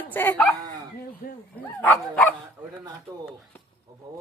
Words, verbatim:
ওটা নাটক।